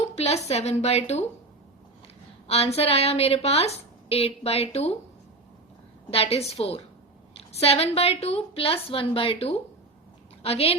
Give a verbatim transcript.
Plus seven by two, answer आया मेरे पास eight by two, that is four. Seven by two plus one by two, again